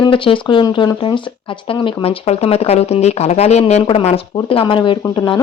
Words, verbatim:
విధంగా చేసుకుని చూడండి ఫ్రెండ్స్, ఖచ్చితంగా మీకు మంచి ఫలితం అయితే కలుగుతుంది. కలగాలి అని నేను కూడా మనస్ఫూర్తిగా అమ్మని వేడుకుంటున్నాను.